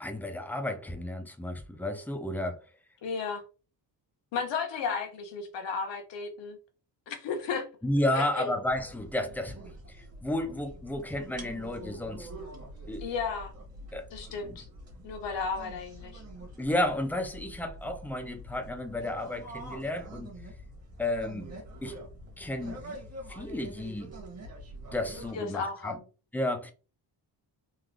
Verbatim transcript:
einen bei der Arbeit kennenlernen zum Beispiel, weißt du? Oder Ja. Man sollte ja eigentlich nicht bei der Arbeit daten. ja, aber weißt du, das das wo wo wo kennt man denn Leute sonst? Äh, Ja, äh, das stimmt. Nur bei der Arbeit eigentlich. ja, und weißt du, ich habe auch meine Partnerin bei der Arbeit kennengelernt und, ähm, ich kenne viele, die das so Die das gemacht auch haben. haben. Ja.